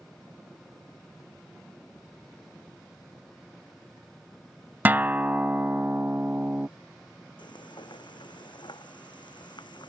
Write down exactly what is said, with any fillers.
(no speech)